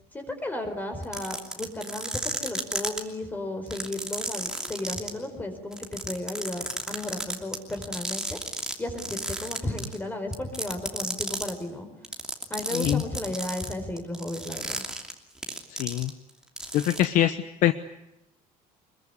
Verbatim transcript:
Siento que la verdad, o sea, buscar nuevamente como que los hobbies o seguirlos, a- seguir haciéndolos, pues como que te puede ayudar a mejorar tanto personalmente y a sentirte como tranquila a la vez porque vas a tomar un tiempo para ti, ¿no? A mí me gusta Sí, mucho la idea esa de seguir los hobbies, la verdad. sí. Yo creo que sí es